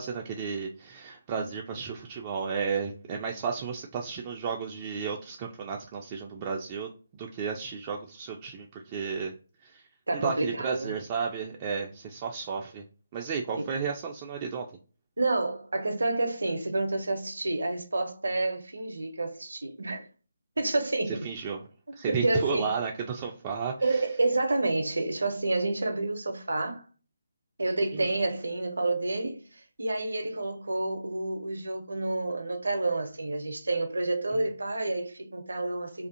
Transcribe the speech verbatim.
sendo aquele prazer pra assistir o futebol. É, é mais fácil você estar assistindo jogos de outros campeonatos que não sejam do Brasil do que assistir jogos do seu time, porque Tá não dá aquele complicado, prazer, né? sabe? É, você só sofre. Mas e aí, qual foi a reação do seu marido ontem? Não, a questão é que assim, você perguntou se eu assisti. A resposta é eu fingi que eu assisti. Tipo Você assim, fingiu. Você porque deitou lá assim, naquele sofá. é- exatamente. Tipo assim, a gente abriu o sofá, eu Uhum. deitei assim no colo dele, e aí ele colocou o, o jogo no, no telão, assim. A gente tem o projetor e Uhum. pá, e aí que fica um telão assim